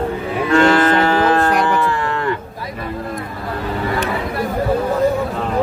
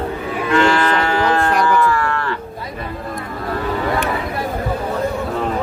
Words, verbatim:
শাহিওয়াল সার বাছুরটা